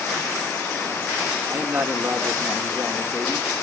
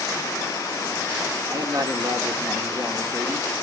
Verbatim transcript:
I'm not in love with my reality.